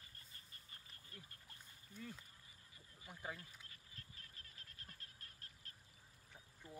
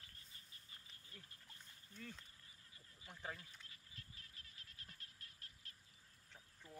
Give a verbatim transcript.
Ih, ih, ang try ni. Capcur.